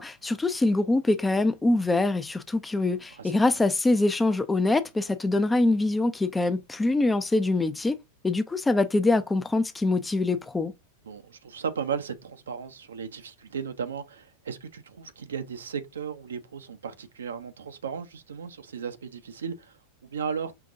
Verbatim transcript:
Surtout si le groupe est quand même ouvert et surtout curieux. Et grâce à ces échanges honnêtes, ben, ça te donnera une vision qui est quand même plus nuancée du métier. Et du coup, ça va t'aider à comprendre ce qui motive les pros. Bon, je trouve ça pas mal, cette transparence sur les difficultés notamment. Est-ce que tu trouves qu'il y a des secteurs où les pros sont particulièrement transparents justement sur ces aspects difficiles? Ou bien alors